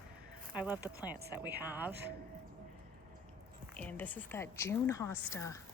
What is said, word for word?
I love the plants that we have. And this is that June hosta.